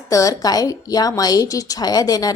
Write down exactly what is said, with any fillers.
तर काय या मायेची छाया देणार